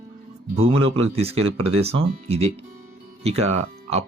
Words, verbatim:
భూమి లోపలికి తీసుకెళ్లే ప్రదేశం ఇదే. ఇక